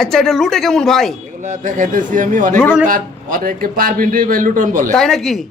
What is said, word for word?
আচ্ছা এটা লুটে কেমন ভাই? এগুলা দেখাইতেছি আমি, অনেকে অনেকে পারবিন রে ভাই লুটন বলে, তাই নাকি?